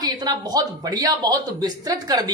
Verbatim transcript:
कि इतना बहुत बढ़िया, बहुत विस्तृत कर दिया।